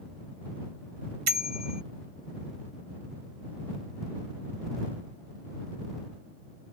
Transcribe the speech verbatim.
(no speech)